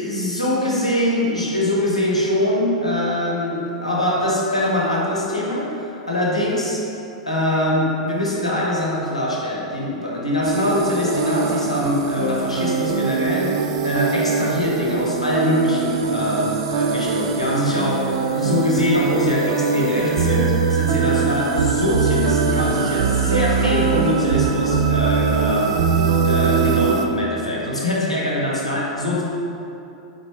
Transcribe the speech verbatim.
So gesehen, so gesehen schon, ähm, aber das wäre nochmal ein anderes Thema. Allerdings, ähm, wir müssen da eine Sache klarstellen. Die, die Nationalsozialisten, die Nazis haben, äh, oder Faschismus generell, äh, extrahiert Dinge aus allen möglichen äh, Richtungen. Die haben sich auch so gesehen, obwohl sie ja extrem rechts sind, sind sie Nationalsozialisten. Die haben sich ja sehr eng vom Sozialismus äh, äh, genommen im Endeffekt. Sonst hätten sie ja keine Nationalsozialisten.